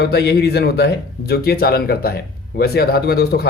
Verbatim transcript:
होता है, यही रीजन होता है जो कि ये चालन करता है। वैसे अधातु में दोस्तों